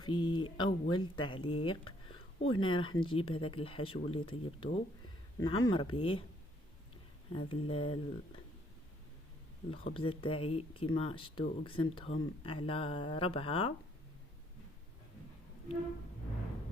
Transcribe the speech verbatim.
في اول تعليق. وهنا راح نجيب هذاك الحشو اللي طيبته نعمر به هذا الخبزه تاعي كيما شفتوا قسمتهم على ربعه.